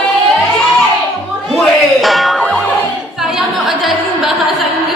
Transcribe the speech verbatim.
Weh. Saya mau ajarin bahasa Inggris.